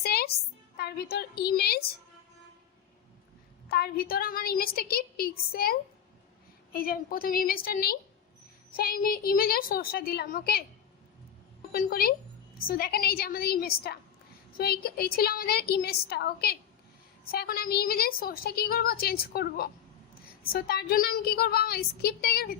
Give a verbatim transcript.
Sets, তার ভিতর image, তার ভিতর আমার ইমেজটা কি পিক্সেল। এই যে প্রথম ইমেজটা নেই, সেই ইমেজের সোর্সটা দিলাম। ওকে, ওপেন করি। সো দেখেন এই যে আমাদের ইমেজটা। সো এই এই ছিল আমাদের ইমেজটা। ওকে, সো এখন আমি ইমেজের সোর্সটা কী করবো, চেঞ্জ করব। সো তার জন্য আমি কী করবো, আমার স্ক্রিপ্ট ট্যাগের